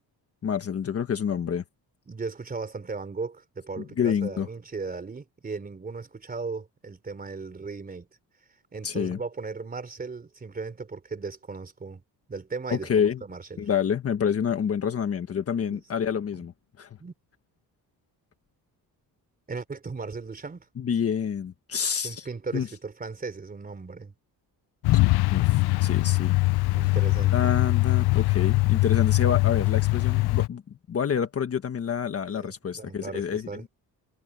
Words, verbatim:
Marcel, yo creo que es un hombre Yo he escuchado bastante Van Gogh, de Pablo Picasso, de Da gringo. Vinci, de Dalí, y de ninguno he escuchado el tema del remake. Entonces Sí, voy a poner Marcel simplemente porque desconozco del tema y ok, desconozco a Marcel. dale, me parece una- un buen razonamiento. Yo también Listo. haría lo mismo. En efecto, Marcel Duchamp Bien. es un pintor y Mm, escritor francés, es un hombre uf, sí, sí. interesante. Anda, ok, interesante. Sí, va- a ver, la expresión. vo- Voy a leer por yo también la, la, la respuesta, La, que es, la es- es respuesta idéntica.